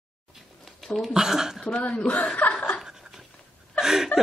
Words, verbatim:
저거 그냥 돌아다니는 거.